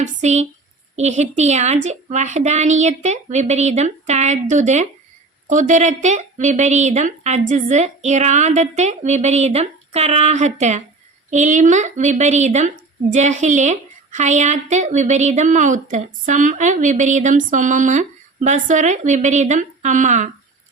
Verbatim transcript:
നഫ്സി, ഇഹ്തിയാജ്, വഹ്ദാനിയത്ത് വിപരീതം തഅദ്ദുദ്, ഖുദ്റത്ത് വിപരീതം അജ്സ്, ഇറാദത്ത് വിപരീതം കറാഹത്ത്, ഇൽമ് വിപരീതം ജഹ്ല്, ഹയാത്ത് വിപരീതം മൗത്ത്, സംഅ് വിപരീതം സ്വമമ്, ബസർ വിപരീതം അമ.